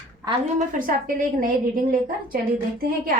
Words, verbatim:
आज भी मैं फिर से आपके लिए एक नई रीडिंग लेकर चलिए देखते हैं कि